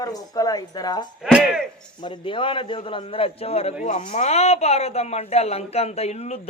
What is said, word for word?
ఒక్కలా ఇద్దరా మరి దేవాన దేవతలందరూ వచ్చే వరకు అమ్మా పార్వతమ్మ అంటే ఆ లంక అంత ఇల్లు